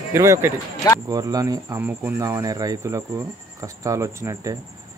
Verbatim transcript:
ఇరవై ఒకటి గొర్రెలని అమ్ముకుందామనే రైతులకు కష్టాలు వచ్చినట్టే